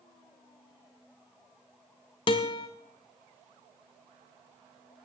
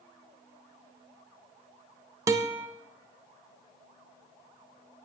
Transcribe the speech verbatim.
(no speech)